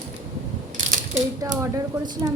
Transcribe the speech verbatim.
এইটা অর্ডার করেছিলাম